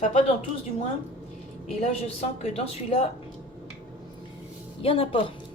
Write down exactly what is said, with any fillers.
Enfin, pas dans tous du moins. Et là, je sens que dans celui-là, il n'y en a pas.